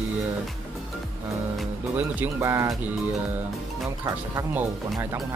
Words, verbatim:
Thì uh, đối với một chín không ba thì uh, nó khác sẽ khác màu, còn hai tám một